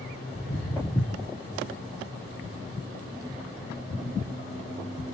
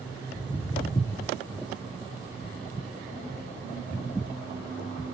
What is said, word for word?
(no speech)